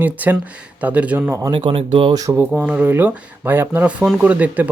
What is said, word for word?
নিচ্ছেন তাদের জন্য অনেক অনেক দোয়া ও শুভকামনা রইল। ভাই আপনারা ফোন করে দেখতে